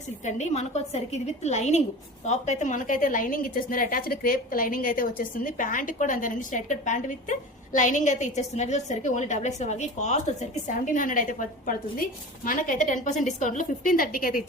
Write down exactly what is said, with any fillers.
Silk అండి. మనకు వచ్చేసరికి ఇది విత్ లైనింగ్, టాప్ అయితే మనకైతే లైనింగ్ ఇచ్చేస్తున్నారు. అటాచ్డ్ క్రేప్ లైనింగ్ అయితే వచ్చేస్తుంది. ప్యాంట్ కూడా అంతేనండి, straight cut pant with lining అయితే ఇచ్చేస్తున్నారు. ఇది వచ్చేసరికి ఓన్లీ డబుల్ ఎక్స్ వాళ్ళకి కాస్ట్ వచ్చేసరికి సెవెంటీన్ హండ్రెడ్ అయితే పడుతుంది. మనకైతే టెన్ పర్సెంట్ డిస్కౌంట్ లో ఫిఫ్టీన్ థర్టీకి అయితే